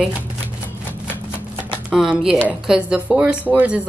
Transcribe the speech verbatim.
Um, yeah, because the Forest Forge is